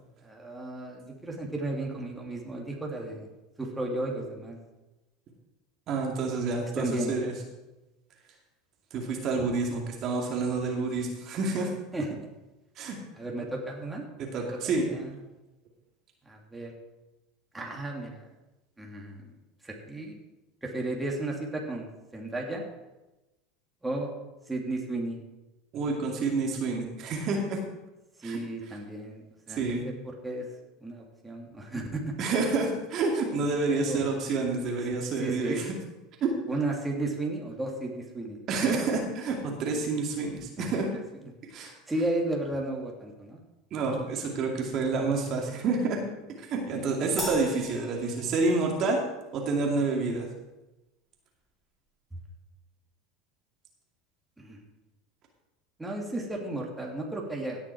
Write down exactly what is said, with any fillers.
Ah, yo quiero sentirme bien conmigo mismo. Él dijo la de sufro yo y los demás. Ah, entonces ya, Estén entonces bien. eres, te fuiste al budismo, que estábamos hablando del budismo. A ver, ¿me toca una? Te ¿Me toca, toca una? sí. A ver. Ah, mira. Mm, pues aquí, ¿preferirías una cita con Zendaya o Sydney Sweeney? Uy, con Sydney Sweeney. Sí, también. O sea, no sé Sí. por qué es una opción. No debería ser O- opciones, debería ser sí, directo. sí. Una Sydney Sweeney o dos Sydney Sweeney. O tres Sydney Sweeneys. O tres Sweeney. Sí, ahí de verdad no hubo tanto, ¿no? No, eso creo que fue la más fácil. Entonces, esta está difícil, ¿verdad? Dice, ¿ser inmortal o tener nueve vidas? Mm. No, ese es ser inmortal. No creo que haya